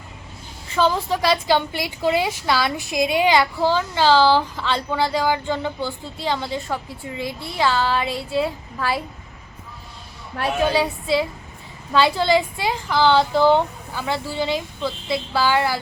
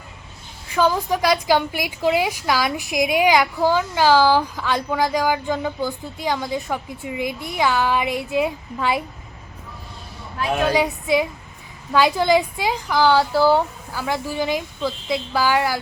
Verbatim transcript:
সমস্ত কাজ কমপ্লিট করে স্নান সেরে এখন আলপনা দেওয়ার জন্য প্রস্তুতি, আমাদের সব কিছু রেডি। আর এই যে ভাই ভাই চলে এসছে ভাই চলে এসছে তো আমরা দুজনেই প্রত্যেকবার